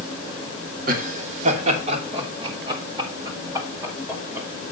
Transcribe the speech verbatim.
(no speech)